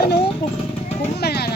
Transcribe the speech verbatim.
Ano, kumana na.